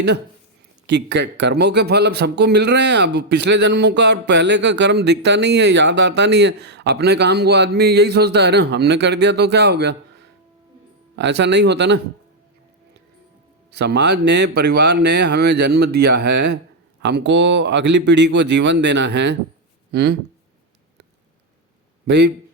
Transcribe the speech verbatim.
ना कि कर्मों के फल अब सबको मिल रहे हैं। अब पिछले जन्मों का और पहले का कर्म दिखता नहीं है, याद आता नहीं है। अपने काम को आदमी यही सोचता है ना, हमने कर दिया तो क्या हो गया, ऐसा नहीं होता ना। समाज ने, परिवार ने हमें जन्म दिया है, हमको अगली पीढ़ी को जीवन देना है। भाई